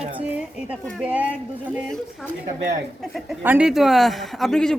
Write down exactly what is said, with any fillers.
আছে। এই দেখো ব্যাগ দুজনের। এটা ব্যাগ। আন্টি তো আপনি কিছু